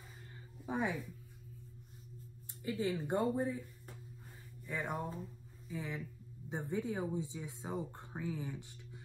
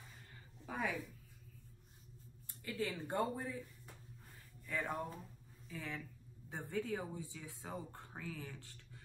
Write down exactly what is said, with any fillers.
Like, it didn't go with it at all. And the video was just so cringed.